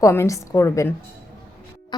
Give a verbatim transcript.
Comments করবেন।